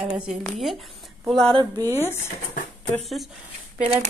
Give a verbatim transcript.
əvəz eləyir. Bunları biz görürsünüz belə